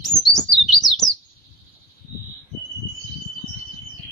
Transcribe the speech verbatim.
(no speech)